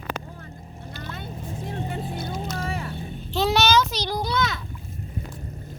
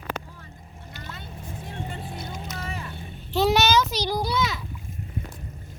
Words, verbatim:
เห็นแล้วสีลุงอ่ะ